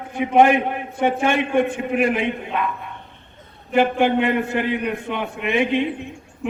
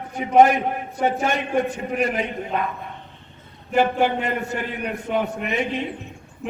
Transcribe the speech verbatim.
सिपाही सच्चाई को छिपने नहीं देता। जब तक मेरे शरीर में श्वास रहेगी